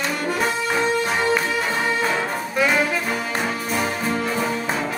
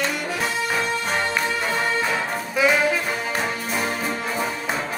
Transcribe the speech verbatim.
(no speech)